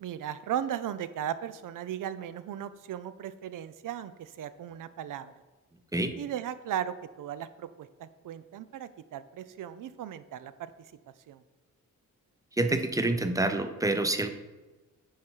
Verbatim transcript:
Mira, haz rondas donde cada persona diga al menos una opción o preferencia, aunque sea con una palabra. Ok, Y deja claro que todas las propuestas cuentan para quitar presión y fomentar la participación. fíjate que quiero intentarlo, pero si el